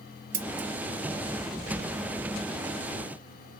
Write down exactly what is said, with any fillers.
(no speech)